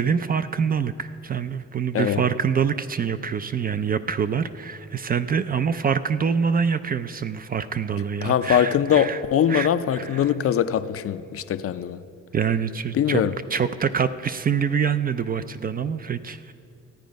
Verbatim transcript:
Senin farkındalık. Sen bunu bir Evet. farkındalık için yapıyorsun, yani yapıyorlar. E sen de ama farkında olmadan yapıyormuşsun bu farkındalığı ya. Tam farkında olmadan farkındalık kaza katmışım işte kendime. Yani ç- Bilmiyorum. çok çok da katmışsın gibi gelmedi bu açıdan ama peki.